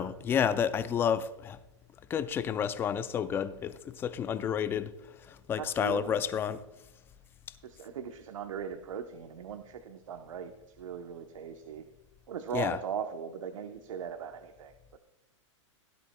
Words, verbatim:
yeah, that I love. A good chicken restaurant is so good. It's it's such an underrated like style of restaurant. Just, I think it's just an underrated protein. I mean, when chicken's done right, it's really really tasty. When it's raw, yeah. it's awful. But like you can say that about anything.